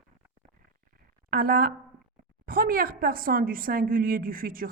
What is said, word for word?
À la première personne du singulier du futur